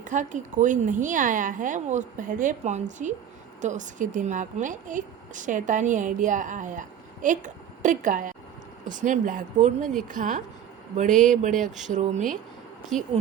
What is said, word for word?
देखा कि कोई नहीं आया है, वो पहले पहुंची, तो उसके दिमाग में एक शैतानी आइडिया आया, एक ट्रिक आया। उसने ब्लैक बोर्ड में लिखा बड़े बड़े अक्षरों में कि